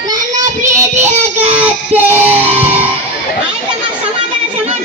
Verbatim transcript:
ನನ್ನ ಪ್ರೀತಿಯ ಕಥೆ.